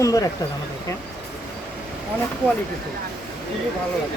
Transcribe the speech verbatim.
সুন্দর একটা জামা, দেখেন অনেক কোয়ালিটি, খুবই ভালো লাগে।